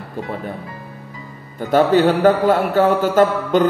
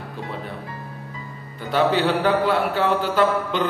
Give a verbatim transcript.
kepadamu. Tetapi hendaklah engkau tetap ber